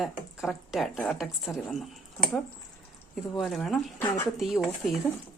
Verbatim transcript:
കറക്റ്റായിട്ട് ആ ടെക്സ്ചറിൽ വന്നു. അപ്പം ഇതുപോലെ വേണം. ഞാനിപ്പോൾ തീ ഓഫ് ചെയ്ത്